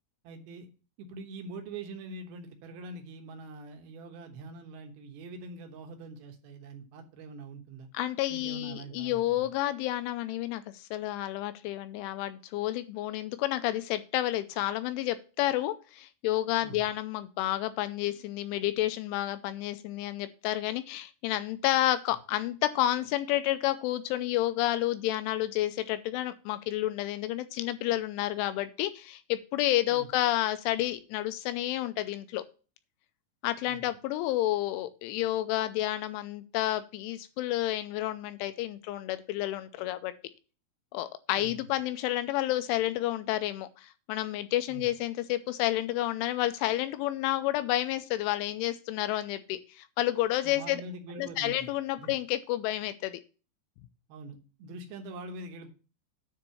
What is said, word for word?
అయితే ఇప్పుడు ఈ మోటివేషన్ అనేటువంటిది పెరగడానికి మన యోగా, ధ్యానం లాంటివి ఏ విధంగా దోహదం చేస్తాయి? దాని పాత్ర ఏమైనా ఉంటుందా? అంటే ఈ మీకేమైనా అలాంటి అనుభవం యోగా, ధ్యానం అనేవి నాకస్సలు అలవాటు లేవండి. ఆ వాటి జోలికి పోను. ఎందుకో నాకది సెట్ అవ్వలేదు. చాలామంది జెప్తారు, యోగా, ఆహా! ధ్యానం మాకు బాగా పనిజేసింది, మెడిటేషన్ బాగా పనిజేసింది అని జెప్తారు గానీ, నేనంత క హ్మ్. అంత కాన్సంట్రేటెడ్‌గా కూర్చొని యోగాలు, ధ్యానాలు చేసేటట్టుగా మాకిల్లుండదు. ఎందుకంటే చిన్న పిల్లలున్నారు గాబట్టి, ఎప్పుడు ఏదో హ్మ్. ఒక సడి నడుస్తూనే ఉంటది ఇంట్లో. హుహు. అట్లాంటప్పుడు యోగా, ధ్యానం అంత పీస్‌ఫుల్ ఎన్విరాన్మెంట్ అయితే ఇంట్లో ఉండదు. పిల్లలుంటరు గాబట్టి. ఓ ఐదు, హుహు. పది నిమిషాలంటే వాళ్ళు సైలెంట్‌గా ఉంటారేమో. మనం మెడిటేషన్ అవును. చేసేంత సేపు సైలెంట్‌గా ఉండని వాళ్ళు సైలెంట్‌గా ఉన్నా గూడా భయమేస్తది వాళ్ళేం జేస్తున్నారో అని జెప్పి. వాళ్ళు గొడవ ఆ! వాళ్ళ చేసేది మీదకి కాకుండా వెళ్ళిపోతుంది. సైలెంట్‌గా ఉన్నప్పుడే ఇంకెక్కువ భయమైతది. అవును. దృష్టంతా వాళ్ళ మీదకెళ్ళి